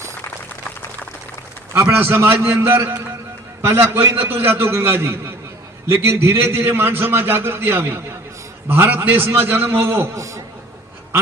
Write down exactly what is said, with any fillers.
આપણા સમાજની અંદર પહેલા કોઈ નતું જાતું ગંગાજી, લેકિન ધીરે ધીરે માણસોમાં જાગૃતિ આવી. ભારત દેશમાં જન્મ હોવો